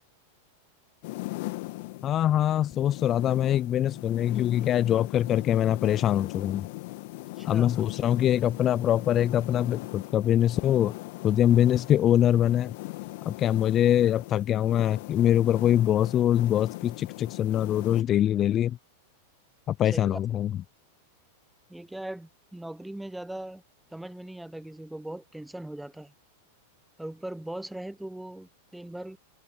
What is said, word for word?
हाँ हाँ, सोच तो रहा था मैं एक बिजनेस खोलने की, क्योंकि क्या है, जॉब कर करके मैं ना परेशान हो चुका हूँ। अब अच्छा। मैं सोच रहा हूँ कि एक अपना प्रॉपर एक अपना खुद का बिजनेस हो, खुद ही हम बिजनेस के ओनर बने। अब क्या, मुझे अब थक गया हूँ मैं कि मेरे ऊपर कोई बॉस हो, उस बॉस की चिक चिक सुनना रोज रोज डेली डेली। अब सही परेशान हो बात। गया हूँ। ये क्या है, नौकरी में ज़्यादा समझ में नहीं आता, किसी को बहुत टेंशन हो जाता है। और ऊपर बॉस रहे तो वो दिन भर